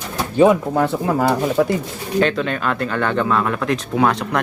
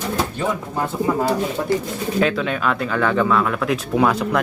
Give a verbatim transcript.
Yun, pumasok na mga kalapatids. Ito na yung ating alaga mga kalapatids. Pumasok na.